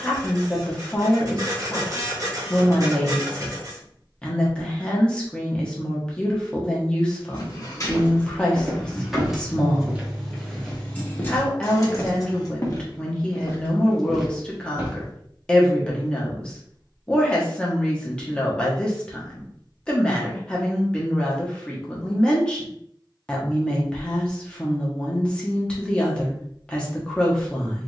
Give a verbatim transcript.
happens that the fire is hot where my lady sits, and that the hand screen is more beautiful than useful, being priceless but small. How Alexander wept when he had no more worlds to conquer, everybody knows, or has some reason to know by this time, the matter having been rather frequently mentioned. That we may pass from the one scene to the other, as the crow flies.